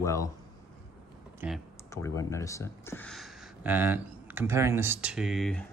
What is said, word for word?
well, yeah, probably won't notice it. Uh, comparing this to